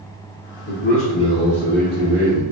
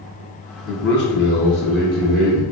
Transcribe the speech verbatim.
The grist mills in eighteen eighty